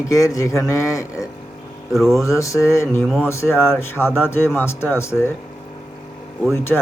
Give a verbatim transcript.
এর যেখানে রোজ আছে, নিমো আছে, আর সাদা যে মাছটা আছে ওইটা